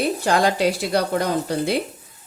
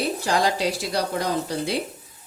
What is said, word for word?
చాలా టేస్టీగా కూడా ఉంటుంది.